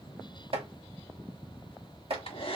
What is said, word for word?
(no speech)